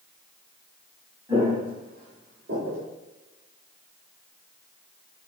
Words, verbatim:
(no speech)